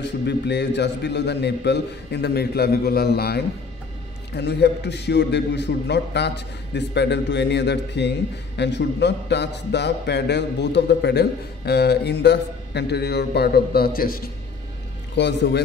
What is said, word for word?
should be placed just below the nipple in the mid-clavicular line. And we have to sure that we should not touch this pedal to any other thing, and should not touch the pedal, both of the pedal uh, in the anterior part of the chest, because when